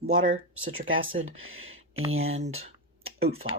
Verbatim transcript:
water, citric acid, and oat flour.